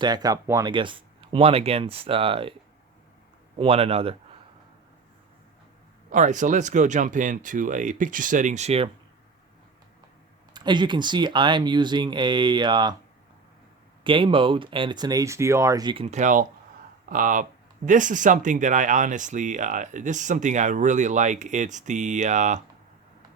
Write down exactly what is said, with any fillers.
stack up one against one against uh, one another. All right, so let's go jump into a picture settings here. As you can see, I'm using a uh, game mode, and it's an H D R, as you can tell. Uh, this is something that I honestly, uh, this is something I really like. It's the uh,